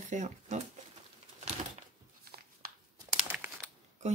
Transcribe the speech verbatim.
faire, hop. Quand